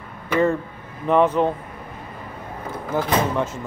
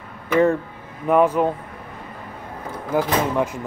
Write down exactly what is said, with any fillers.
air nozzle. Nothing really much in there.